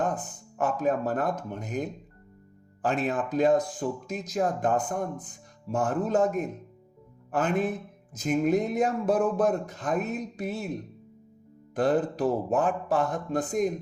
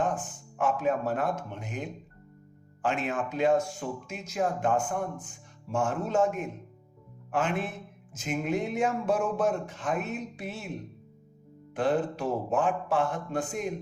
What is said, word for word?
दास आपल्या मनात म्हणेल आणि आपल्या सोबतीच्या दासांस मारू लागेल आणि झिंगलेल्यांबरोबर खाईल पिईल, तर तो वाट पाहत नसेल